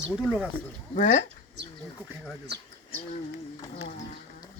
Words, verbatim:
못 올라갔어. 왜? 울컥해가지고. 음.